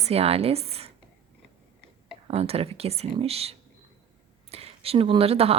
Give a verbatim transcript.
Cialis. Ön tarafı kesilmiş. Şimdi bunları daha